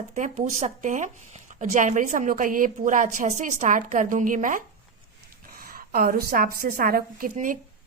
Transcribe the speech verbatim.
सकते हैं, पूछ सकते हैं। और जनवरी से हम लोग का ये पूरा अच्छे से स्टार्ट कर दूंगी मैं, और उस हिसाब से सारा कितने